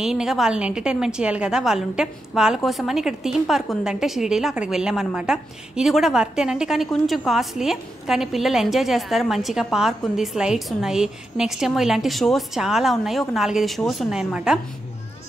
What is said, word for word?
మెయిన్గా వాళ్ళని ఎంటర్టైన్మెంట్ చేయాలి కదా వాళ్ళు ఉంటే, వాళ్ళ కోసమని ఇక్కడ థీమ్ పార్క్ ఉందంటే షిరిడీలో, అక్కడికి వెళ్ళామన్నమాట. ఇది కూడా వర్తేనంటే, కానీ కొంచెం కాస్ట్లీ, కానీ పిల్లలు ఎంజాయ్ చేస్తారు. మంచిగా పార్క్ ఉంది, స్లైడ్స్ ఉన్నాయి, నెక్స్ట్ ఏమో ఇలాంటి షోస్ చాలా ఉన్నాయి, ఒక నాలుగైదు షోస్ ఉన్నాయన్నమాట.